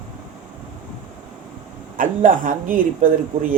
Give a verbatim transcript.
அல்லாஹ் அங்கீகரிப்பதற்குரிய